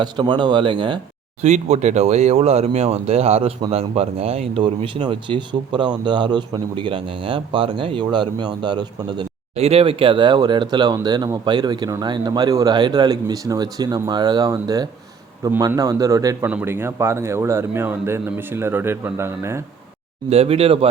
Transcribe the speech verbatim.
கஷ்டமான வேலைங்க. ஸ்வீட் பொட்டேட்டோவை எவ்வளோ அருமையாக வந்து ஹார்வெஸ்ட் பண்ணுறாங்கன்னு பாருங்கள். இந்த ஒரு மிஷினை வச்சு சூப்பராக வந்து ஹார்வெஸ்ட் பண்ணி முடிக்கிறாங்கங்க. பாருங்கள் எவ்வளோ அருமையாக வந்து ஹார்வெஸ்ட் பண்ணுதுன்னு. பயிரே வைக்காத ஒரு இடத்துல வந்து நம்ம பயிர் வைக்கணும்னா இந்த மாதிரி ஒரு ஹைட்ராலிக் மிஷினை வச்சு நம்ம அழகாக வந்து ஒரு மண்ணை வந்து ரொட்டேட் பண்ண முடியுங்க. பாருங்கள் எவ்வளோ அருமையாக வந்து இந்த மிஷினில் ரொட்டேட் பண்ணுறாங்கன்னு. இந்த வீடியோவில்